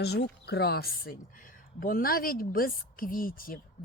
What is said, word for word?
Кажу красень, бо навіть без квітів